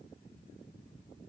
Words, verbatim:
(no speech)